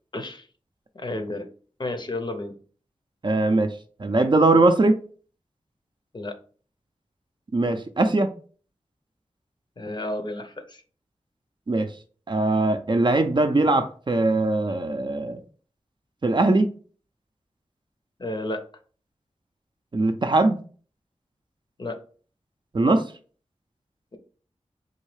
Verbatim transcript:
ايه ده؟ ماشي يلا بينا. آه ماشي، اللعيب ده دوري مصري؟ لا. ماشي، اسيا؟ اه آه، بيلعب في آسيا. ماشي، آه اللعيب ده بيلعب في في الاهلي؟ آه لا. الاتحاد؟ لا. النصر؟